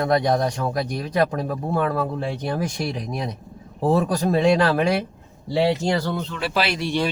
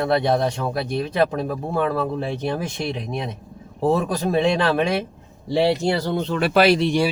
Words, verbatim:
ਦਾ ਜ਼ਿਆਦਾ ਸ਼ੌਂਕ ਹੈ। ਜੇਬ 'ਚ ਆਪਣੇ ਬੱਬੂ ਮਾਨ ਵਾਂਗੂ ਲੈਚੀਆਂ ਹਮੇਸ਼ਾ ਹੀ ਰਹਿੰਦੀਆਂ ਨੇ। ਹੋਰ ਕੁਛ ਮਿਲੇ ਨਾ ਮਿਲੇ, ਲੈਚੀਆਂ ਤੁਹਾਨੂੰ ਤੁਹਾਡੇ ਭਾਈ ਦੀ ਜੇਬ